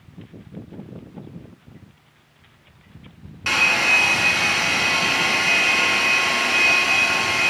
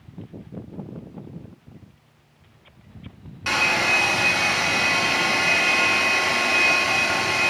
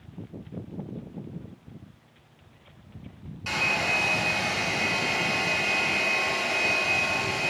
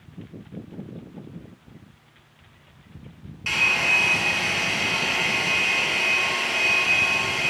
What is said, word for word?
(no speech)